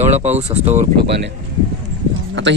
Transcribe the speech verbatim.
एवढा पाऊस असतो ओव्हरफ्लो पाण्यात. आता